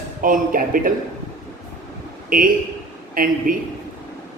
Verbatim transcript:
on capital A and B